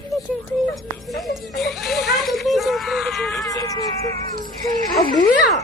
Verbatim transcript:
아 뭐야?